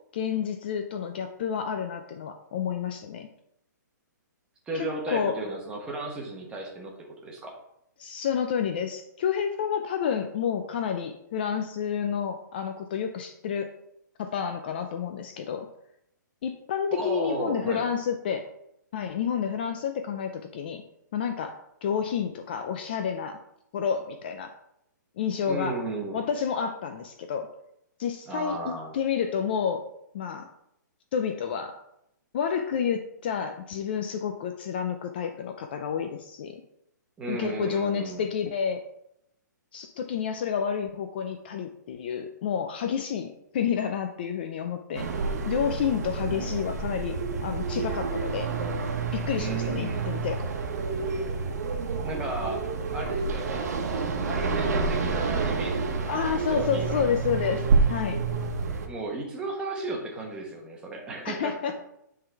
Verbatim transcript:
現実とのギャップはあるなっていうのは思いましたね。ステレオタイプというのはそのフランス人に対してのってことですか？その通りです。京平さんは多分もうかなりフランスのあのことをよく知ってる方なのかなと思うんですけど、一般的に日本でフランスって、はい、はい、日本でフランスって考えたときに、まあ、なんか上品とかおしゃれなところみたいな印象が私もあったんですけど、実際行ってみるともう、まあ、人々は悪く言っちゃ自分すごく貫くタイプの方が多いですし、結構情熱的で、時にはそれが悪い方向に行ったりっていう、もう激しい国だなっていうふうに思って、上品と激しいはかなりあの違かったので、びっくりしましたね、行ってみて。なんか、あれですよね、ああ、そうそう、そうです、そうです。はい。もういつの話よって感じですよね、それ。